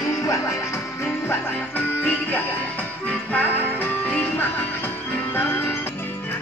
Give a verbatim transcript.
dua, dua, tiga, empat, lima, enam.